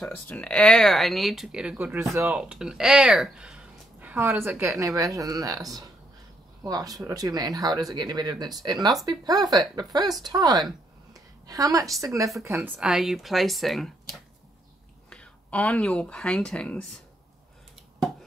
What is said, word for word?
test. An air. I need to get a good result. An air. How does it get any better than this? What? What do you mean? How does it get any better than this? It must be perfect the first time. How much significance are you placing on your paintings